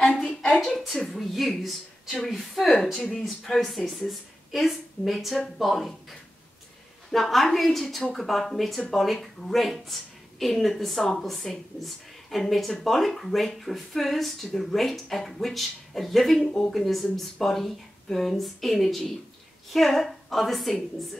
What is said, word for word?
And the adjective we use to refer to these processes is metabolic. Now, I'm going to talk about metabolic rate in the sample sentence. And metabolic rate refers to the rate at which a living organism's body burns energy. Here are the sentences.